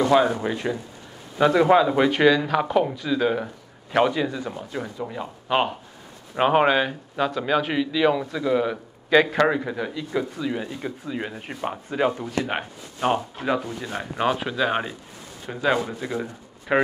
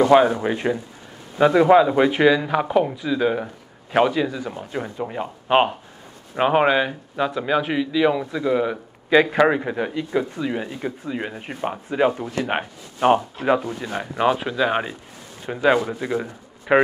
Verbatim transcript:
坏的回圈，那这个坏的回圈它控制的条件是什么就很重要啊。然后呢，那怎么样去利用这个 get character 一个字元一个字元的去把资料读进来啊，资料读进来，然后存在哪里？存在我的这个